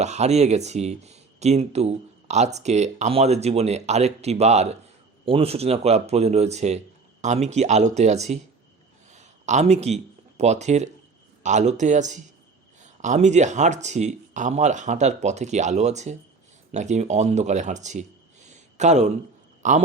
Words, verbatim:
হারিয়ে গেছি, কিন্তু আজকে আমাদের জীবনে আরেকটি বার অনুশোচনা করার প্রয়োজন রয়েছে। আমি কি আলোতে আছি? আমি কি পথের আলোতে আছি? আমি যে হাঁটছি, আমার হাঁটার পথে কি আলো আছে, নাকি আমি অন্ধকারে হাঁটছি? কারণ